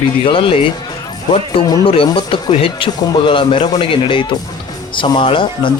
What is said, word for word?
ಬೀದಿಗಳಲ್ಲಿ ಒಟ್ಟು ಮುನ್ನೂರ ಎಂಬತ್ತಕ್ಕೂ ಹೆಚ್ಚು ಕುಂಭಗಳ ಮೆರವಣಿಗೆ ನಡೆಯಿತು. ಸಮಾಳ ನಂದಿ